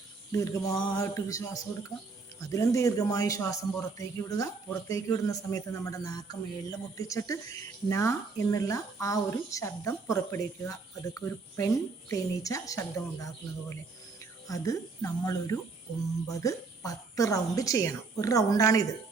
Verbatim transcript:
ദീർഘമായിട്ട് ഒരു ശ്വാസം എടുക്കുക. അതിലും ദീർഘമായി ശ്വാസം പുറത്തേക്ക് വിടുക. പുറത്തേക്ക് വിടുന്ന സമയത്ത് നമ്മുടെ നാക്ക് മേളിൽ മുട്ടിച്ചിട്ട് നാ എന്നുള്ള ആ ഒരു ശബ്ദം പുറപ്പെടുവിക്കുക. അതൊക്കെ ഒരു പെൺ തേനീച്ച ശബ്ദം ഉണ്ടാക്കുന്നത് പോലെ. അത് നമ്മളൊരു ഒമ്പത് പത്ത് റൗണ്ട് ചെയ്യണം. ഒരു റൗണ്ടാണിത്.